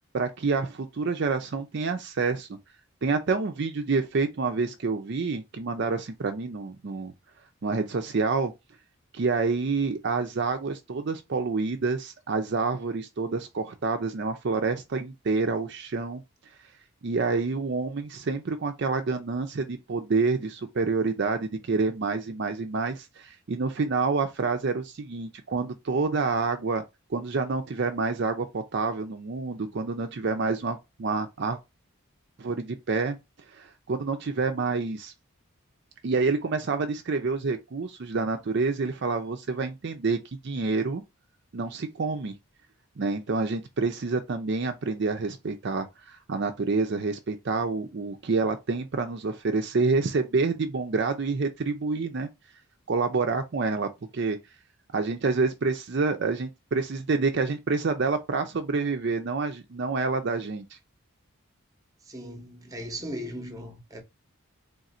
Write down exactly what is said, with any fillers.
para que a futura geração tenha acesso. Tem até um vídeo de efeito, uma vez que eu vi, que mandaram assim para mim no, no, numa rede social, que aí as águas todas poluídas, as árvores todas cortadas, né, uma floresta inteira, o chão, e aí o homem sempre com aquela ganância de poder, de superioridade, de querer mais e mais e mais, e no final a frase era o seguinte: quando toda a água, quando já não tiver mais água potável no mundo, quando não tiver mais uma, uma árvore de pé, quando não tiver mais... E aí ele começava a descrever os recursos da natureza, e ele falava: você vai entender que dinheiro não se come, né? Então a gente precisa também aprender a respeitar a natureza, respeitar o, o que ela tem para nos oferecer, receber de bom grado e retribuir, né? Colaborar com ela, porque a gente às vezes precisa, a gente precisa entender que a gente precisa dela para sobreviver, não, a, não ela da gente. Sim, é isso mesmo, João. É